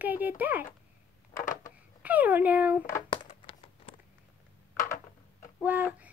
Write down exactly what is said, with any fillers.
I did that? I don't know. Well,